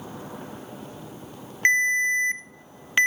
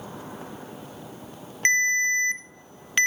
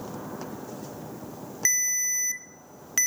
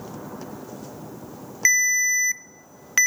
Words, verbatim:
(no speech)